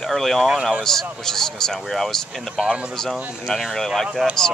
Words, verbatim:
Early on, I was, which is going to sound weird, I was in the bottom of the zone, and I didn't really like that. So